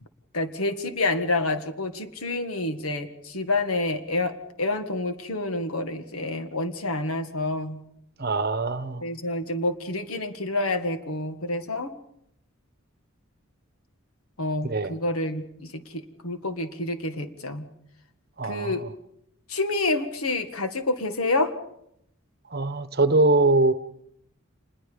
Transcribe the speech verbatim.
그러니까 제 집이 아니라 가지고 집주인이 이제 집안에 애완, 애완동물 키우는 거를 이제 원치 않아서 아, 그래서 이제 뭐 기르기는 길러야 되고 그래서 어 네. 그거를 이제 기, 물고기 기르게 됐죠. 아, 그 취미 혹시 가지고 계세요? 아, 저도